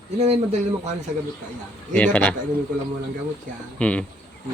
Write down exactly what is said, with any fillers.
Yun lang yung madali mo kanin sa gamot ka yan. Yan pala. Kainumin ko lang mo ng gamot yan. Hmm.